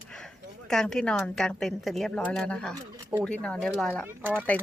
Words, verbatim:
กางที่นอนกางเต็นท์เสร็จเรียบร้อยแล้วนะคะปูที่นอนเรียบร้อยแล้วเพราะว่าเต็นท์